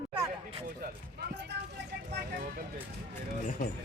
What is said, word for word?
open page